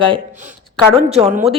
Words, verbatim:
কারণ জন্মদিন